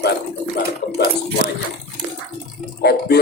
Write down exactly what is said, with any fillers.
kembar kembar kembar semuanya. Mobil